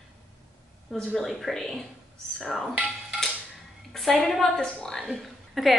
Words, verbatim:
was really pretty. So excited about this one. Okay,